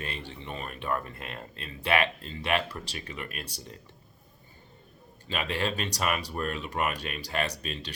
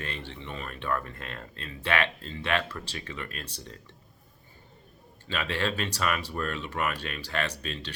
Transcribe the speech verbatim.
James ignoring Darvin Ham in that in that particular incident. Now, there have been times where LeBron James has been